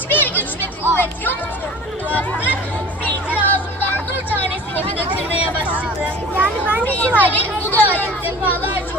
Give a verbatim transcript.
Hiçbir güç ve kuvvet yoktu. Tuhaftı. Seyit'in ağzından nur tanesi gibi dökülmeye başladı. Yani ben de Seyit'in bu gayet defalarca